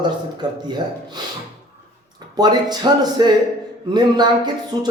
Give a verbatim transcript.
प्रदर्शित करती है। परीक्षण से निम्नांकित सूचना